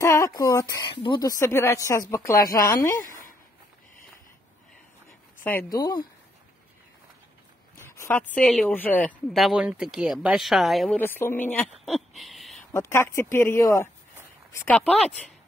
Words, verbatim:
Так вот, буду собирать сейчас баклажаны. Сойду. Фацелия уже довольно-таки большая выросла у меня. Вот как теперь ее вскопать,